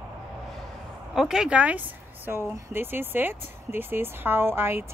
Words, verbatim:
Okay guys, so this is it. This is how I